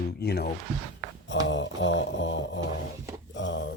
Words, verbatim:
you know, uh, uh, uh, uh, uh,